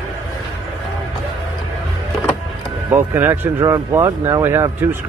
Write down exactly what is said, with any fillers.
Both connections are unplugged. Now we have two screws.